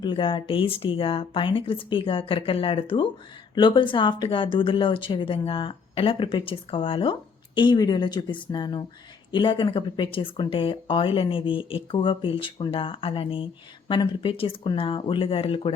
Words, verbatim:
సింపుల్గా టేస్టీగా పైన క్రిస్పీగా కరకల్లాడుతూ లోపల సాఫ్ట్గా దూదుల్లో వచ్చే విధంగా ఎలా ప్రిపేర్ చేసుకోవాలో ఈ వీడియోలో చూపిస్తున్నాను. ఇలా కనుక ప్రిపేర్ చేసుకుంటే ఆయిల్ అనేది ఎక్కువగా పీల్చకుండా, అలానే మనం ప్రిపేర్ చేసుకున్న ఉల్లిగారెలు కూడా